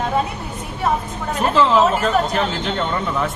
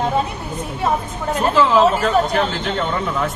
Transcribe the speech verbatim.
నిజంగా ఎవరన్నా